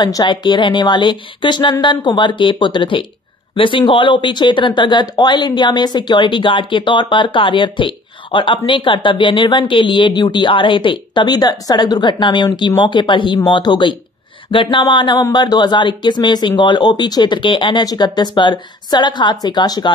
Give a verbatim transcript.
पंचायत के रहने वाले कृष्णनंदन कुंवर के पुत्र थे। वे सिंघौल ओपी क्षेत्र अंतर्गत ऑयल इंडिया में सिक्योरिटी गार्ड के तौर पर कार्यरत थे और अपने कर्तव्य निर्वहन के लिए ड्यूटी आ रहे थे, तभी सड़क दुर्घटना में उनकी मौके पर ही मौत हो गई। घटना माह नवंबर दो हज़ार इक्कीस में सिंघौल ओपी क्षेत्र के एन एच इकतीस पर सड़क हादसे का शिकार